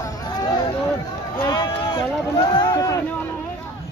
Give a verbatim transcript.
तालाबंदी